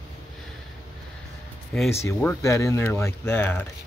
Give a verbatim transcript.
Okay, so you work that in there like that.